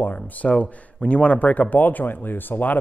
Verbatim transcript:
So when you want to break a ball joint loose, a lot of